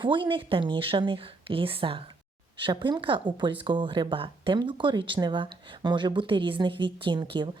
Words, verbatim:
хвойних та мішаних лісах. Шапинка у польського гриба темно-коричнева, може бути різних відтінків,